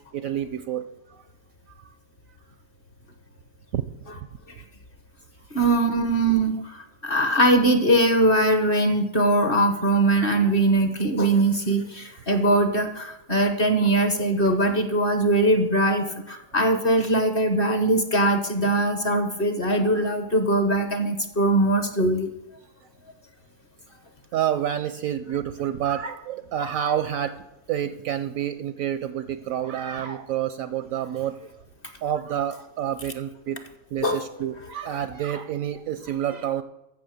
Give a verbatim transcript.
Italy before. Um, I did a whirlwind tour of Roman and Venice Venice about uh, ten years ago, but it was very brief. I felt like I barely scratched the surface. I do love to go back and explore more slowly. Uh, Venice is beautiful, but uh, how had it can be incredibly crowded. I'm curious about the more of the uh, beaten path places too. Are there any uh, similar town